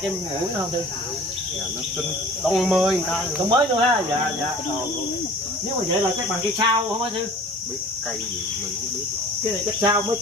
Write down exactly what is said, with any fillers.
Em ngủ nữa không Thư? Dạ nó tin đông mới ta. Đông mới luôn ha. Dạ dạ. Nếu mà vậy là chắc bằng cây sao không hả Thư? Biết cây gì mình không biết. Cái này chắc sao mới